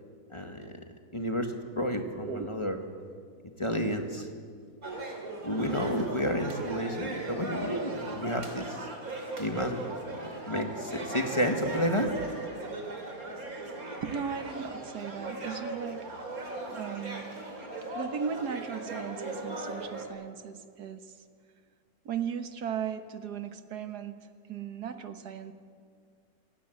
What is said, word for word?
uh, university project from another intelligence. We know that we are in a simulation, and when we have this event makes six sense, something like that. No, I didn't say that. It's just like um, the thing with natural sciences and social sciences is when you try to do an experiment in natural science,